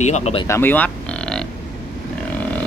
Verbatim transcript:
hoặc là bảy tám mươi oát.